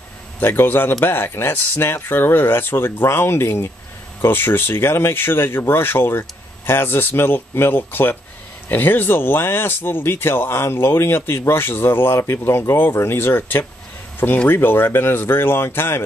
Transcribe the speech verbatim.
that goes on the back, and that snaps right over there. That's where the grounding goes through. So you got to make sure that your brush holder has this middle middle clip. And here's the last little detail on loading up these brushes that a lot of people don't go over, and these are a tip from the Rebuilder. I've been in this a very long time.